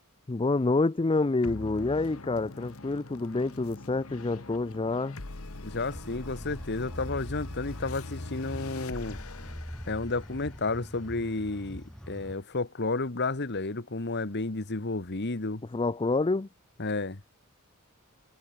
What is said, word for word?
Boa noite, meu amigo. E aí, cara? Tranquilo? Tudo bem? Tudo certo? Jantou já? Já sim, com certeza. Eu tava jantando e tava assistindo um, é, um documentário sobre é, o folclore brasileiro, como é bem desenvolvido. O folclore? É,